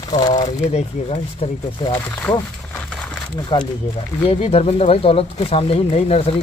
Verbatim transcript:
और ये देखिएगा इस तरीके से आप इसको निकाल लीजिएगा। ये भी धर्मेंद्र भाई दौलत के सामने ही नई नर्सरी